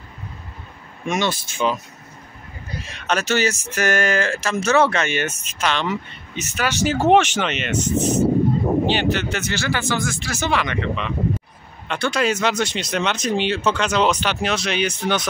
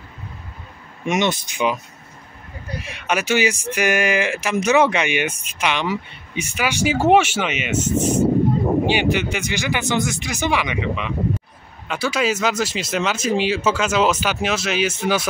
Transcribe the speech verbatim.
Mnóstwo. Ale tu jest, tam droga jest, tam i strasznie głośno jest. Nie, te, te zwierzęta są zestresowane chyba. A tutaj jest bardzo śmieszne. Marcin mi pokazał ostatnio, że jest nos